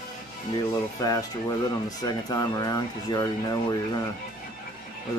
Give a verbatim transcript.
Be a little faster with it on the second time around because you already know where you're gonna where